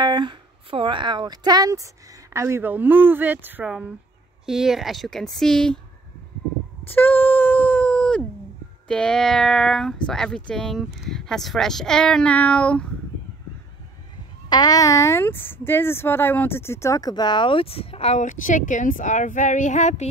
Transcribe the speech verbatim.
for our tent, and we will move it from here, as you can see, to there. So everything has fresh air now. And this is what I wanted to talk about. Our chickens are very happy